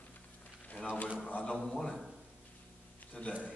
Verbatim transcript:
And I went, I don't want it today.